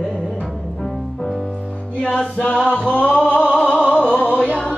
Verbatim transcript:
やさほや